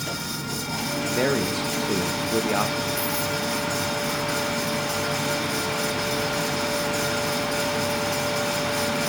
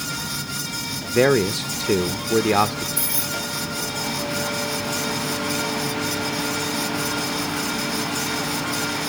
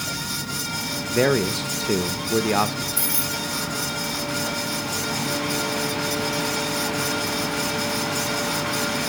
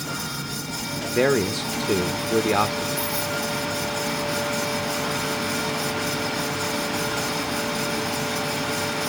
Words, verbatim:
Various, too, were the obstacles.